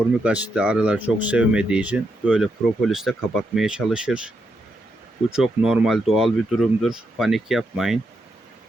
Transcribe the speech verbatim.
Formik asitli arılar çok sevmediği için böyle propolisle kapatmaya çalışır. Bu çok normal, doğal bir durumdur. Panik yapmayın.